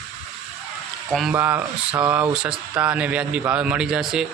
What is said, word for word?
કોમ્બા સાવ સસ્તા અને વ્યાજબી ભાવે મળી જશે।